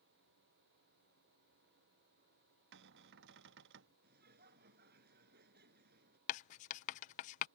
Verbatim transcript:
(no speech)